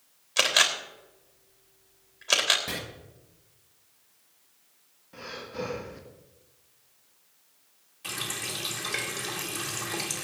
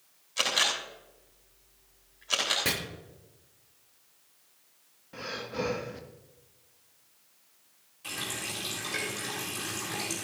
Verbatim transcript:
(no speech)